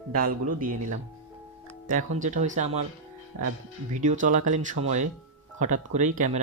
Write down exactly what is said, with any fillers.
ডালগুলো দিয়ে নিলাম। তো এখন যেটা হয়েছে, আমার ভিডিও চলাকালীন সময়ে হঠাৎ করেই ক্যামেরা